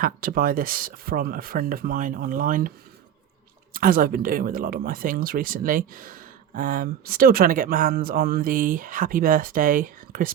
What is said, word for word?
had to buy this from a friend of mine online, as I've been doing with a lot of my things recently. Um, still trying to get my hands on the Happy Birthday Christmas